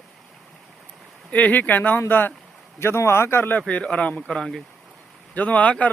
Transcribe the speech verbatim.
ਇਹੀ ਕਹਿੰਦਾ ਹੁੰਦਾ, ਜਦੋਂ ਆਹ ਕਰ ਲਿਆ ਫਿਰ ਆਰਾਮ ਕਰਾਂਗੇ, ਜਦੋਂ ਆਹ ਕਰ